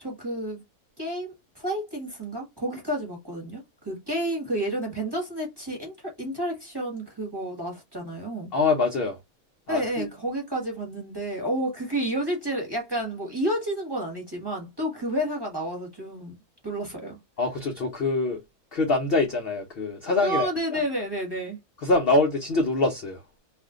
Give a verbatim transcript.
저 그 게임 플레이띵스인가? 거기까지 봤거든요. 그 게임 그 예전에 벤더스네치 인터, 인터랙션 그거 나왔었잖아요. 아, 맞아요. 네, 아, 네, 그, 거기까지 봤는데, 어, 그게 이어질지, 약간 뭐, 이어지는 건 아니지만, 또 그 회사가 나와서 좀 놀랐어요. 아, 그쵸. 저 그, 그 남자 있잖아요. 그 사장이랑. 어, 네네네네네. 그 사람 나올 때 진짜 놀랐어요.